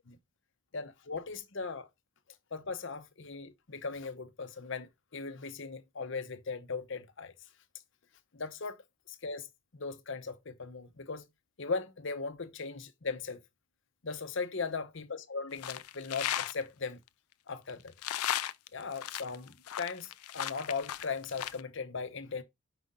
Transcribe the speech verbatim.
Then what is the purpose of he becoming a good person when he will be seen always with a doubted eyes? That's what scares those kinds of people more, because even they want to change themselves, the society or the people surrounding them will not accept them after that. Yeah, sometimes uh, not all crimes are committed by intent.